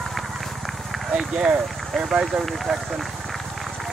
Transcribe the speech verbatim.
Hey Garrett, everybody's over here texting.